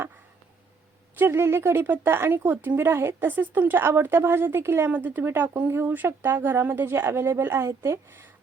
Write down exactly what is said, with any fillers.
चिरलेले कढीपत्ता आणि कोथिंबीर आहे. तसेच तुमच्या आवडत्या भाज्या देखील यामध्ये तुम्ही टाकून घेऊ शकता. घरामध्ये जे अवेलेबल आहेत ते